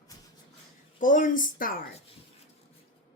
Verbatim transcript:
Cornstarch.